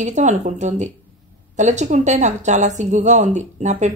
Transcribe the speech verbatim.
జీవితం అనుకుంటుంది. తలుచుకుంటే నాకు చాలా సిగ్గుగా ఉంది. నా